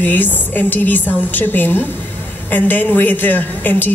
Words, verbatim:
M T V Sound Trip in, and then with uh, M T V